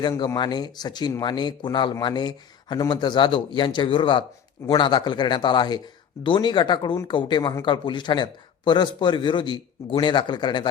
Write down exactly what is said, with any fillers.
रंग माने, सचिन माने, कुणाल माने, हनुमंत जाधव यांच्या विरोधात गुन्हा दाखल करण्यात आला आहे. दोन्ही गटाकडून कवठे महांकाळ पोलीस ठाण्यात परस्पर विरोधी गुन्हे दाखल करण्यात आले.